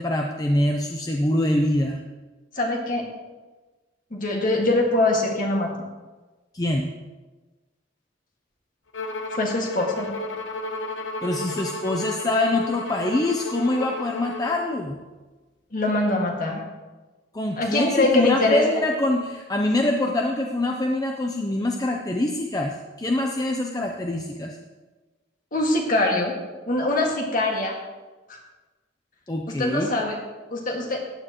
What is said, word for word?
para obtener su seguro de vida. ¿Sabe qué? Yo, yo, yo le puedo decir quién lo mató. ¿Quién? Fue su esposa. Pero si su esposa estaba en otro país, ¿cómo iba a poder matarlo? Lo mandó a matar. ¿Con quién? ¿A quién cree que le interesa? Con... A mí me reportaron que fue una fémina con sus mismas características. ¿Quién más tiene esas características? Un sicario. Una, una sicaria. Okay. Usted no sabe. Usted, usted...